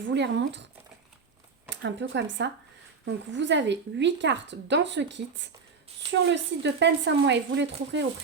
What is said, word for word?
Je vous les remontre un peu comme ça. Donc vous avez huit cartes dans ce kit. Sur le site de Pen Sam Way, vous les trouverez au prix